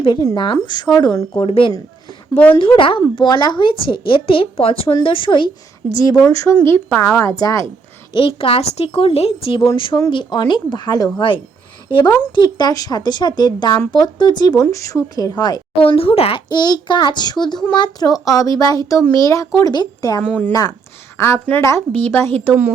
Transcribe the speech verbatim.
নাম স্মরণ করবেন। বন্ধুরা, বলা হয়েছে এতে পছন্দসই জীবনসঙ্গী পাওয়া যায়। এই কাজটি করলে জীবনসঙ্গী অনেক ভালো হয় এবং ঠিক তার সাথে সাথে দাম্পত্য জীবন সুখের হয়। বন্ধুরা, এই কাজ শুধুমাত্র অবিবাহিত মেয়েরা করবে তেমন না, আপনারা বিবাহিত